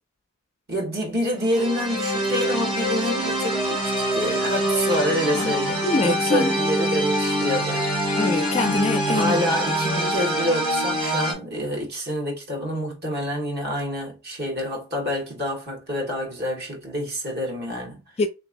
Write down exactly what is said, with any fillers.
Ya di- biri diğerinden düşük değil ama birinin bir tık bir artısı var öyle söyleyeyim. Evet, Yoksa ki, diğeri de müthiş bir yazar. evet, kendine e, Hala ikinci kez bile okusam şu an e, ikisinin de kitabını muhtemelen yine aynı şeyleri hatta belki daha farklı ve daha güzel bir şekilde hissederim yani.